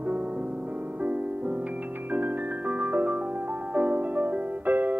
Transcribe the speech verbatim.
(no speech)